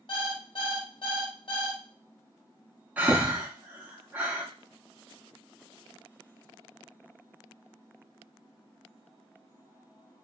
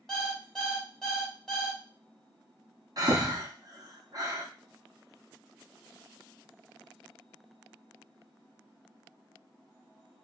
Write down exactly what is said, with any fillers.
(no speech)